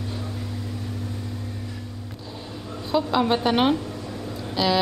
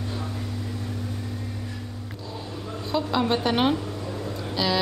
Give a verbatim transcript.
خب ام وطنان